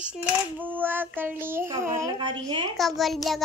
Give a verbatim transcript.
इसलिए बुआ कर ली है, कवर लगा रही है, कवर लगा